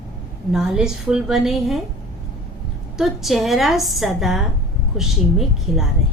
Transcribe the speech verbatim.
Knowledgeful बने हैं तो चेहरा सदा खुशी में खिला रहे।